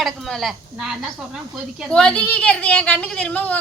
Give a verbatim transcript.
கிடக்குமால நான் என்ன சொல்றேன் கொதிக்க கொதிக்கிறது என் கண்ணுக்கு தெரியுமா